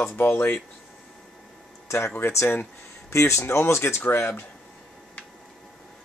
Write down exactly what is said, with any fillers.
off the ball late. Tackle gets in. Peterson almost gets grabbed.